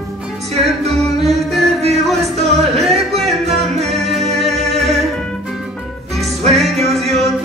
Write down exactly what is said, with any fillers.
Siento verte vivo, estoy